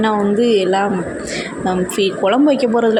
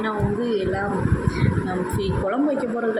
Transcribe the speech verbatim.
நான் வந்து எல்லாம் ஃபீ குழம்பு வைக்க போகிறதில்ல,